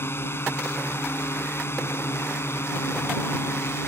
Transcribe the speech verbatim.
(no speech)